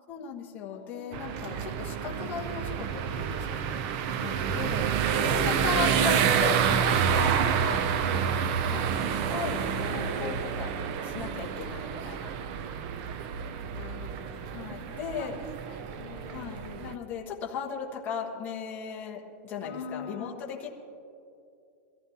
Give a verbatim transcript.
そうなんですよ。で、なんかちょっと資格がよろしかったんですよ。で、そこからやってはい、勉強会とかしなきゃいけないみたいな。はい、で、はい、なのでちょっとハードル高めじゃないですか。リモートでき